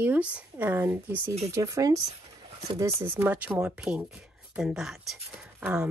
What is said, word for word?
use, and you see the difference. So this is much more pink than that. Um,